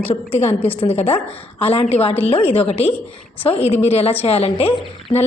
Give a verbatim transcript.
తృప్తిగా అనిపిస్తుంది కదా, అలాంటి వాటిల్లో ఇదొకటి. సో ఇది మీరు ఎలా చేయాలంటే నల్ల